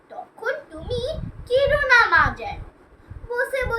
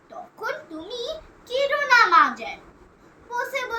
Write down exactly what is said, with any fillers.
তখন তুমি কেঁদো না মা যেন, বসে